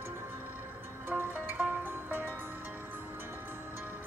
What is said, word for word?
(no speech)